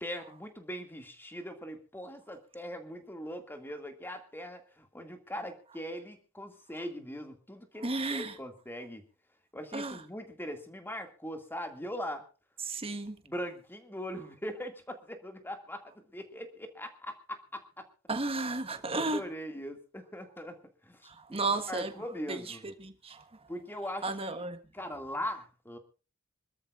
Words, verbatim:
terno muito bem vestido. Eu falei, porra, essa terra é muito louca mesmo. Aqui é a terra onde o cara quer, ele consegue mesmo. Tudo que ele quer, ele consegue. Eu achei isso muito interessante. Me marcou, sabe? Eu lá. Sim. Branquinho do olho verde, fazendo o gravado dele. Adorei isso. Nossa, é bem diferente. Porque eu acho ah, que, cara, lá...